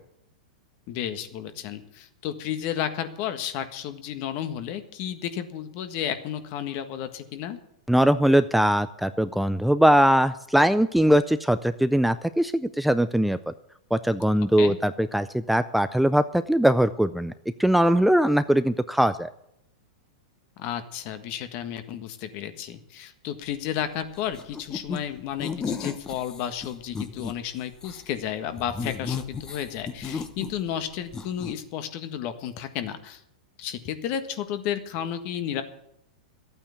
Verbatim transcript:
বেশ বলেছেন। তো ফ্রিজে রাখার পর শাকসবজি নরম হলে কি দেখে বুঝবো যে এখনো খাওয়া নিরাপদ আছে কিনা? নরম হলেও দাগ, তারপর গন্ধ বা স্লাইম কিংবা হচ্ছে ছত্রাক যদি না থাকে সেক্ষেত্রে সাধারণত নিরাপদ। পচা গন্ধ, ওকে। তারপরে কালচে দাগ বা আঠালো ভাব থাকলে ব্যবহার করবেন না। একটু নরম হলেও রান্না করে কিন্তু খাওয়া যায়। আচ্ছা, বিষয়টা আমি এখন বুঝতে পেরেছি। তো ফ্রিজে রাখার পর কিছু সময় মানে কিছু যে ফল বা সবজি কিন্তু অনেক সময় কুঁচকে যায় বা বা ফ্যাকাসেও কিন্তু হয়ে যায়। কিন্তু নষ্টের কোনো স্পষ্ট কিন্তু লক্ষণ থাকে না। সেক্ষেত্রে ছোটদের খাওয়ানো কি নিরাপদ?